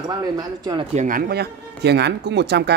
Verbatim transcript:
Các bác lên mã cho là thìa ngắn quá nhá. Thìa ngắn cũng một trăm k.